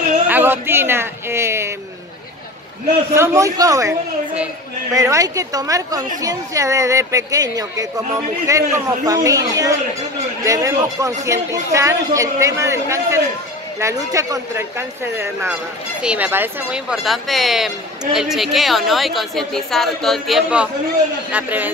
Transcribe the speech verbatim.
Agostina, eh, son muy jóvenes, sí, pero hay que tomar conciencia desde pequeño que como mujer, como familia, debemos concientizar el tema del cáncer, la lucha contra el cáncer de mama. Sí, me parece muy importante el chequeo, ¿no? Y concientizar todo el tiempo la prevención.